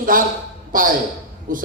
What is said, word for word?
dar pai